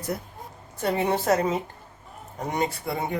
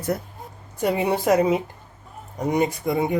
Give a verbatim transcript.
चवीनुसार मीठ आणि मिक्स करून घेऊ.